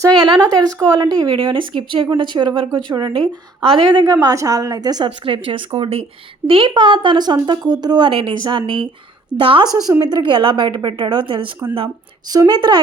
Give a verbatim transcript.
So ఎలానో తెలుసుకోవాలంటే ఈ వీడియోని స్కిప్ చేయకుండా చివరి వరకు చూడండి. అదేవిధంగా మా ఛానల్ అయితే సబ్స్క్రైబ్ చేసుకోండి. దీప తన సొంత కూతురు అనే నిజాన్ని దాసు సుమిత్రకి ఎలా బయటపెట్టాడో తెలుసుకుందాం. సుమిత్ర